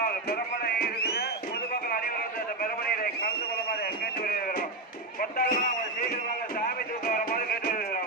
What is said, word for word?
பெருமழை இருக்குது. பொதுமக்கள் அனைவரும் அந்த பெருமழையை கலந்து கொள்ளுமாறு கேட்டு வருகிறோம். கொண்டாடுகள் அவங்க சீக்கிரமாக சாமி தூக்க வருமாறு கேட்டு வருகிறோம்.